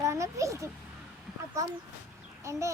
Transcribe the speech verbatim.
Rana P. Akam and